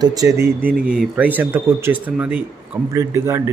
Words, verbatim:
వచ్చేది దీనికి ప్రైస్ ఎంత కోట్ చేస్తున్నది కంప్లీట్ గా